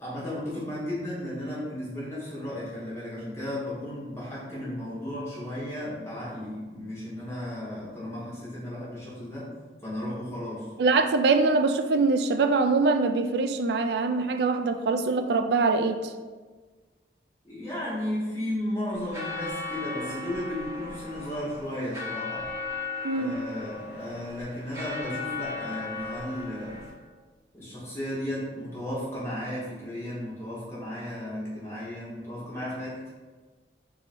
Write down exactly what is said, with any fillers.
عامة متفق معاك جدا، لأن أنا بالنسبة لي نفس الرأي. خلي بالك عشان كده بكون بحكم الموضوع شوية بعقلي، مش إن أنا طالما حسيت إن أنا بحب الشخص ده فأنا أروح وخلاص. بالعكس، باين انا بشوف ان الشباب عموما ما بيفرقش معاها، اهم حاجه واحده وخلاص، يقول لك ربها على ايد. يعني في معظم الناس كده، بس دول اللي بيكونوا في سن صغير شوية صراحة. مم. آه آه لكن أنا بشوف لأ، يعني هل الشخصية ديت متوافقة معايا فكريا، متوافقة معايا اجتماعيا، متوافقة معايا في حاجات